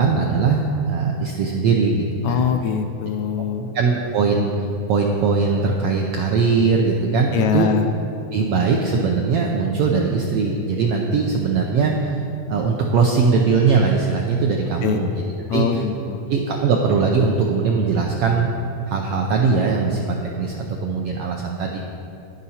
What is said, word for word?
adalah, eee, istri sendiri gitu kan. Oh gitu. Kan poin poin-poin terkait karir gitu kan, itu Iya. lebih baik sebenarnya muncul dari istri. Jadi nanti sebenarnya, eee, untuk closing the deal-nya lah istilahnya itu dari kamu. Oke. Jadi nanti Oh gitu. jadi kamu nggak perlu lagi untuk kemudian menjelaskan hal-hal tadi ya yang bersifat teknis atau kemudian alasan tadi.